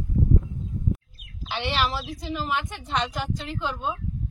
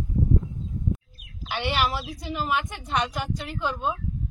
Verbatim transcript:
আর এই আমাদের জন্য মাছের ঝাল চচ্চড়ি করব।